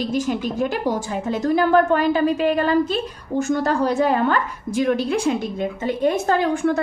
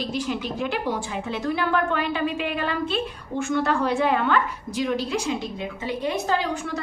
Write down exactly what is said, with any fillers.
Degree সেন্টিগ্রেডে পৌঁছায়। তাহলে দুই নম্বর পয়েন্ট আমি পেয়ে গেলাম কি, উষ্ণতা হয়ে যায় আমার জিরো ডিগ্রি সেন্টিগ্রেড। তাহলে এই স্তরে উষ্ণতা